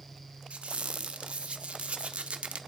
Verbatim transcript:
(no speech)